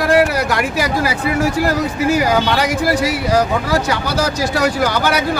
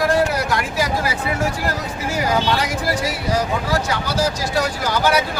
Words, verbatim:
গাড়িতে একজন অ্যাক্সিডেন্ট হয়েছিল এবং তিনি মারা গেছিলেন, সেই ঘটনার চাপা দেওয়ার চেষ্টা হয়েছিল। আবার একজন